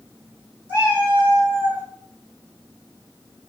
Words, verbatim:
(no speech)